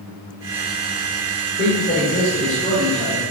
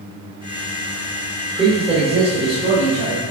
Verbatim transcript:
Creatures that exist to destroy each other.